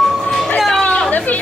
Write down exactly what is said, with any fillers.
No.